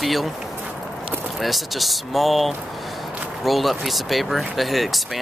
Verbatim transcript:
feel. And it's such a small rolled up piece of paper that it expands.